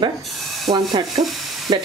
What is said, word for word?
one third cup